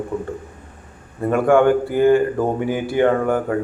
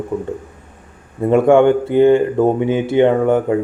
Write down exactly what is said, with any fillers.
കൊണ്ട് നിങ്ങൾക്ക് ആ വ്യക്തിയെ ഡോമിനേറ്റ് ചെയ്യാനുള്ള കഴിവ്